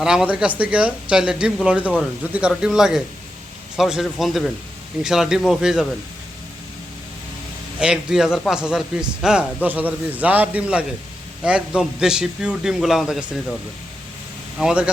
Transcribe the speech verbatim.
আর আমাদের কাছ থেকে চাইলে ডিমগুলো নিতে পারবেন। যদি কারো ডিম লাগে সরাসরি ফোন দেবেন, ইনশাল্লাহ ডিমও পেয়ে যাবেন। এক দুই হাজার পাঁচ হাজার পিস, হ্যাঁ দশ হাজার পিস, যা ডিম লাগে একদম দেশি পিওর ডিমগুলো আমাদের কাছ থেকে নিতে পারবেন। আমাদের